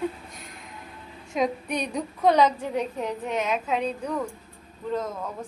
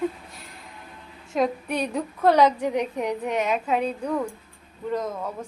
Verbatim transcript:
সত্যি দুঃখ লাগছে দেখে যে এক হাঁড়ি দুধ পুরো অবস্থা